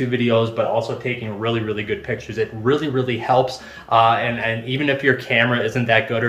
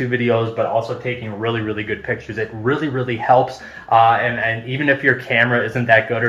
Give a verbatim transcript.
videos, but also taking really, really good pictures. It really, really helps. Uh, and, and even if your camera isn't that good or